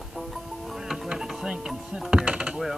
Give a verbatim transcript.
Let it sink and sit there for a while.